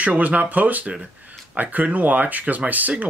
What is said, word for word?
show was not posted. I couldn't watch because my signal